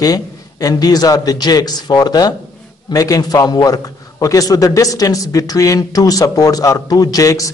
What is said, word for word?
Okay, and these are the jigs for the making farm work. Okay, so the distance between two supports or two jigs